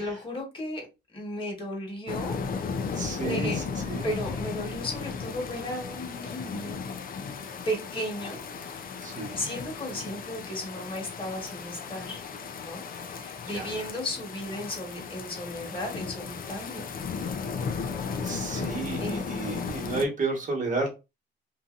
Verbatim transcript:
Te lo juro que me dolió, Sí, eh, sí, sí. pero me dolió sobre todo ver a un niño pequeño Sí. siendo consciente de que su mamá estaba sin estar, ¿no? Ya. Viviendo su vida en sole en soledad, en solitario. Sí, En y y y no hay peor soledad